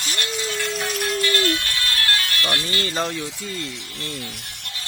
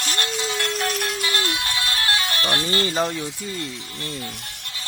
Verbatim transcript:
ตอนนี้เราอยู่ที่นี่